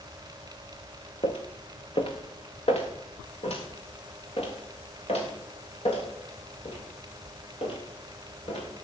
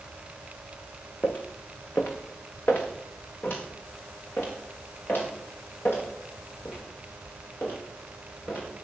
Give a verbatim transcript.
(no speech)